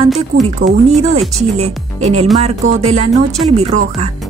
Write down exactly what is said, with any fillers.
ante Curicó Unido de Chile en el marco de la Noche Albirroja.